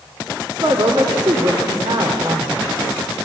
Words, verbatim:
Guarda, ho una domanda. Ah, ah.